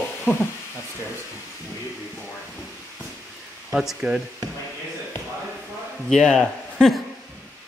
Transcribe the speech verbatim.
Upstairs. That's good. Yeah.